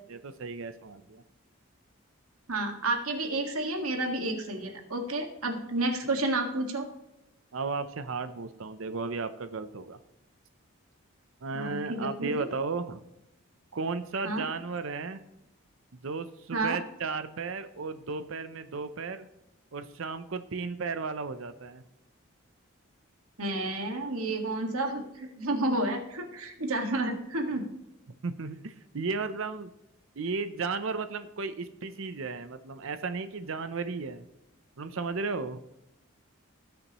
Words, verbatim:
ये तो सही गैस मार दिया। हाँ, आपके भी एक सही है, मेरा भी एक सही है। ओके, अब नेक्स्ट क्वेश्चन आप पूछो। अब आपसे हार्ड पूछता हूँ, देखो अभी आपका गलत होगा। हाँ ठीक अ, है, आप ये पूछिए। बताओ, कौन सा हाँ जानवर है जो सुबह हाँ। चार पैर और दोपहर में दो पैर और शाम को तीन पैर वाला हो जाता है? है, ये कौन सा वो है जानवर? ये मतलब, ये जानवर मतलब कोई स्पीसीज है, मतलब ऐसा नहीं कि जानवर ही है, तुम समझ रहे हो?